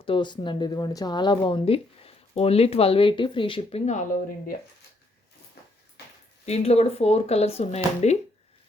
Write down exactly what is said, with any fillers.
తో వస్తుందండి. ఇదిగోండి చాలా బాగుంది. Only twelve eighty free shipping all over India. దీంట్లో కూడా ఫోర్ కలర్స్ ఉన్నాయండి.